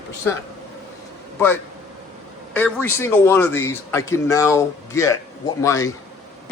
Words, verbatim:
percent. But every single one of these, I can now get what my